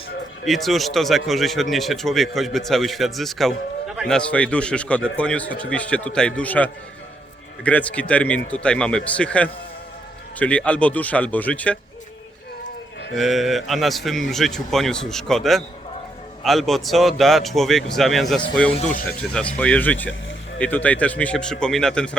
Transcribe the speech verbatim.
I cóż to za korzyść odniesie człowiek, choćby cały świat zyskał, na swojej duszy szkodę poniósł. Oczywiście tutaj dusza, grecki termin, tutaj mamy psychę, czyli albo dusza, albo życie, a na swym życiu poniósł szkodę, albo co da człowiek w zamian za swoją duszę, czy za swoje życie. I tutaj też mi się przypomina ten fragment